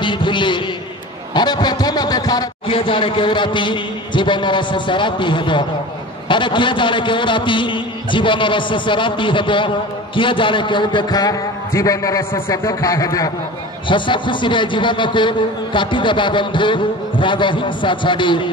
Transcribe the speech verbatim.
भूले अरे प्रथम देखार किए जाने के राति जीवन शेष राति हेब अरे किए जाने के राति जीवन शेष राति हेब किए जाने के देखा जीवन शेष देखा हेब हस खुशी जीवन को काटिदेबा बंधु राग हिंसा छाड़ी।